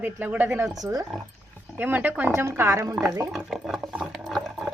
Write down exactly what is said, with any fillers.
ఇట్లా కూడా తినొచ్చు, ఏమంటే కొంచెం కారం ఉంటుంది.